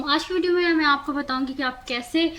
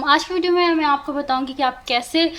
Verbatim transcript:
आज की वीडियो में मैं आपको बताऊंगी कि आप कैसे